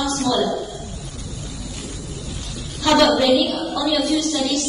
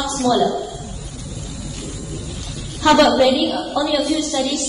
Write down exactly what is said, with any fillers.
smaller. However, reading only a few studies